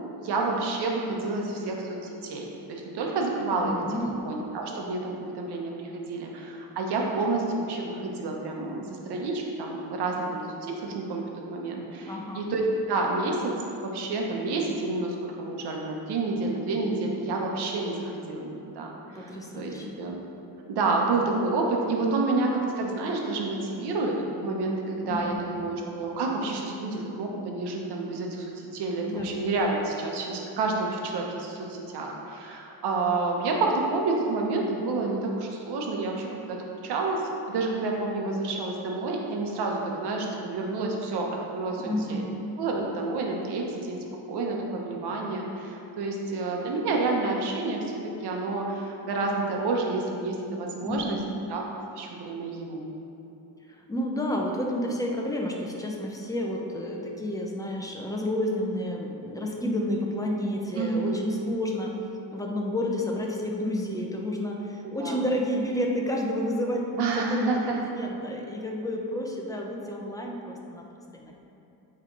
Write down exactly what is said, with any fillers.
Я вообще выходила из всех соцсетей. То есть не только закрывала их в Мгм. телефоне, да, чтобы мне там уведомления приходили, а я полностью вообще выходила прям со странички там разных это соцсетей, уже не помню в тот момент. И Ага. то есть, да, месяц, вообще там месяц или, ну, сколько мы уже, наверно, три недели, две недели, я вообще не заходила никуда. То есть, Потрясающе, да. да, был такой опыт, и вот он меня как-то так, знаешь, даже мотивирует в моменты, когда я думаю, что как вообще щас люди вот могут они жить там без этих соцсетей, или это вообще Да-да-да. нереально сейчас. Щас каждый вообще человек есть в соцсетях. А, я как-то помню этот момент, это было не так уж и сложно, я вообще как-то отключалась. И даже когда я помню, возвращалась домой, я не сразу так, знаешь, типа вернулась, всё, открыла соцсеть. Мгм. Было на второй, на третий день спокойно, такое вливание. То есть, э, для меня реальное общение всё-таки оно гораздо дороже, если есть эта возможность, да, посвящу время ему. Ну да, вот в этом-то вся и проблема, что сейчас мы все вот, э, такие, знаешь, разрозненные, м, раскиданные по планете. Мгм. Очень сложно в одном городе собрать всех друзей. То нужно очень Да. дорогие билеты, каждого вызывать на отдельного конкретно. И как бы проще, да, выйти онлайн просто-напросто и на